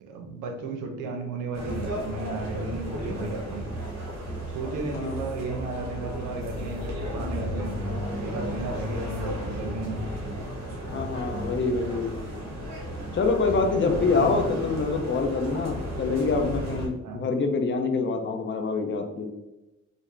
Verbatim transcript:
अब बच्चों की छुट्टी आने होने वाली है, मई आने वाली है, होली वगैरह आने वाली है। तो सोच रहे थे थोड़ा ई एम आई आने में थोड़ा गर्मी आने लगे, एक आध महीना लगेगा गर्मी में। हाँ हाँ वही वही। चलो कोई बात नहीं, जब भी आओ तो तुम मेरे को कॉल करना, चलेंगे अपना कहीं भर के बिरयानी खिलवाता हूँ तुम्हारे भाभी के हाथ की।